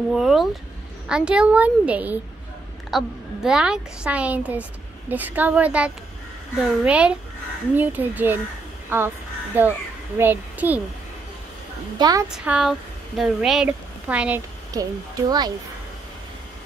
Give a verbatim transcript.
world until one day a black scientist discovered that the red mutagen of the red team. That's how the red planet came to life.